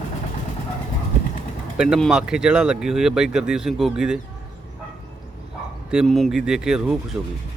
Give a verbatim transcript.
ਪਿੰਡ ਮਾਖੇ ਚੜਾ ਲੱਗੀ ਹੋਈ ਹੈ ਬਾਈ ਗੁਰਦੀਪ ਸਿੰਘ ਗੋਗੀ ਦੇ, ਤੇ ਮੂੰਗੀ ਦੇ ਕੇ ਰੂਹ ਖੁਸ਼ ਹੋ ਗਈ।